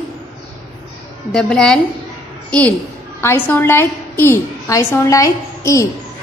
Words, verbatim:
double L, ill. I sound like E. I sound like E.